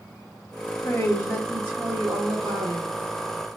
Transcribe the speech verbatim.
Pray, let me tell you all about it.